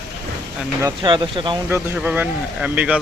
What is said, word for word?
রাত সাড়ে দশটা টাউনটার উদ্দেশ্যে পাবেন এমবি গাছ